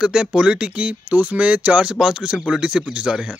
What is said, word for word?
करते हैं पॉलिटी की, तो उसमें चार से पाँच क्वेश्चन पॉलिटी से पूछे जा रहे हैं।